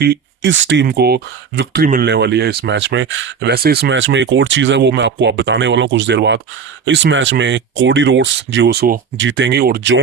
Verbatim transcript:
कि इस टीम को विक्ट्री मिलने वाली है इस मैच में। वैसे इस मैच में एक और चीज़ है, वो मैं आपको आप बताने वाला हूँ कुछ देर बाद। इस मैच में कोडी रोड्स जी ऊसो जीतेंगे और जॉन